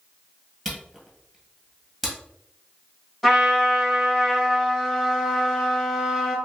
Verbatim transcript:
(no speech)